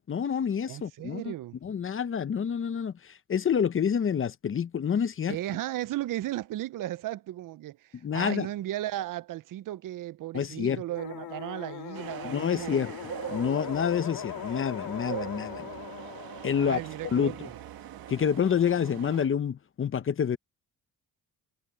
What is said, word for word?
No, no, ni ¿En eso, no, no, serio? no, nada, no, no, no, no, no. Eso es lo que dicen en las películas, no, no es Eh, cierto, Ajá, eso es lo que dicen las películas, exacto, como que, ay, nada, no envíale a, a talcito que no es pobrecito, cierto, lo le mataron a la hija. no es cierto, no, nada de eso es cierto, nada, nada, nada, nada, en lo Ay, mira qué absoluto. loco. Que, que de pronto llegan y se mándale un, un paquete de